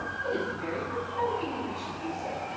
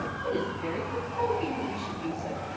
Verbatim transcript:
It is very provoking you should be so